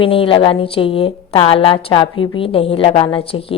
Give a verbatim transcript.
भी नहीं लगानी चाहिए, ताला चाबी भी नहीं लगाना चाहिए।